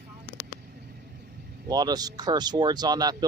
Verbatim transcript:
A lot of curse words on that building.